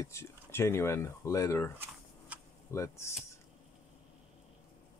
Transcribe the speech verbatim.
It's genuine leather. Let's